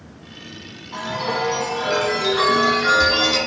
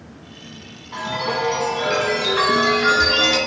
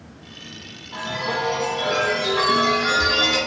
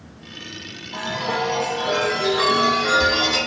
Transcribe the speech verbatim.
(no speech)